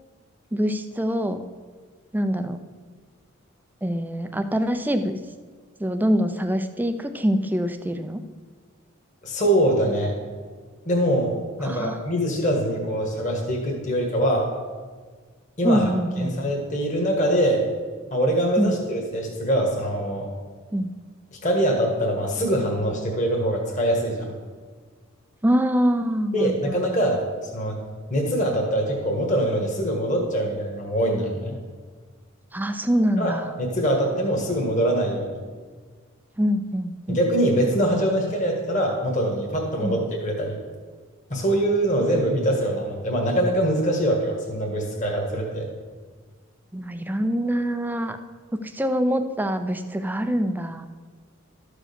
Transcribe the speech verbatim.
物質をなんだろう、えー、新しい物質をどんどん探していく研究をしているの？そうだね。でも、なんかは見ず知らずにこう探していくっていうよりかは、あ、うんう今発見さんれている中で、まあ、俺が目うんうん指している性質が、その、うん光当たったらまあすぐ反応してくれる方が使いやすいじゃん。うん。で、なかなあか、その、熱が当たったら結構元のようにすぐ戻っちゃうみたいなのも多いんだよね。あ、ああ、そうなんだ。熱が当たってもすぐ戻らないようんうんうに。逆に別の波長の光当てたら元のようにパッと戻ってくれたり、そういうのを全部満たすようなものって、まあ、なかなか難しいわけよ、そんな物質開発するって。ん。まあ、いろんな特徴を持った物質があるんだ。